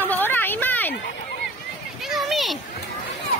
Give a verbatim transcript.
Nampak orang, Iman. Tengok, Mi.